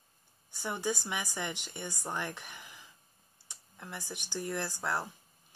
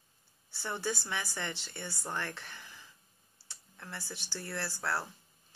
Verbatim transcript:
So this message is like a message to you as well.